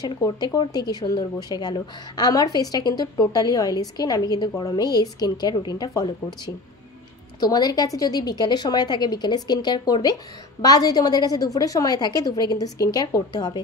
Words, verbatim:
করতে করতে কি সুন্দর বসে গেল। আমার ফেসটা কিন্তু টোটালি অয়েলি স্কিন, আমি কিন্তু গরমেই এই স্কিন কেয়ার রুটিনটা ফলো করছি। তোমাদের কাছে যদি বিকালের সময় থাকে বিকালে স্কিন কেয়ার করবে, বা যদি তোমাদের কাছে দুপুরের সময় থাকে দুপুরে কিন্তু স্কিন কেয়ার করতে হবে।